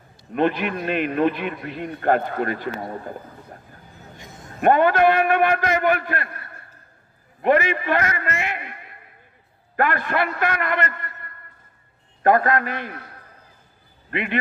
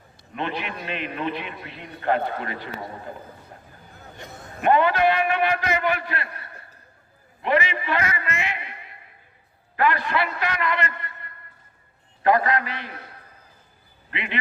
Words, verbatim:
নজির নেই, নজিরবিহীন কাজ করেছে মমতা বন্দ্যোপাধ্যায়। মমতা বন্দ্যোপাধ্যায় বলছেন গরিব ঘরের মেয়ে, তার সন্তান হবে, টাকা নেই, ভিডিও